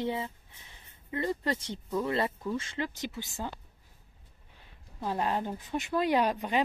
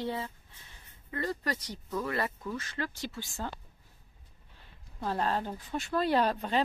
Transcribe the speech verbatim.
le petit pot, la couche, le petit poussin. Voilà, donc franchement, il y a vraiment